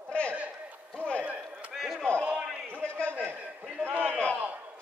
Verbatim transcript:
tre, due, uno, giù le canne, primo turno.